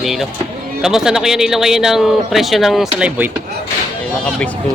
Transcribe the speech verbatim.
Nilo. Kamusta na Kuya Nilo ngayon ang presyo ng salay boy? Ay, mga kabis ko.